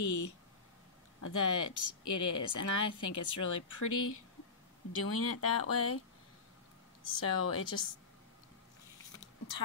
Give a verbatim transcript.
that it is, and I think it's really pretty doing it that way. So it just